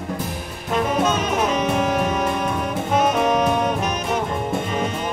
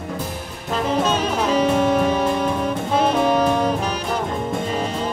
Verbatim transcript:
(no speech)